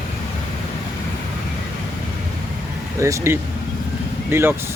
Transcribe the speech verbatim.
SD deluxe